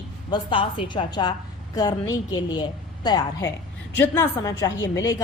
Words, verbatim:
विस्तार से चर्चा करने के लिए तैयार है। जितना समय चाहिए मिलेगा।